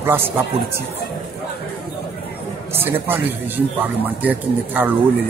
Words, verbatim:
place la politique. Ce n'est pas le régime parlementaire qui mettra l'eau, les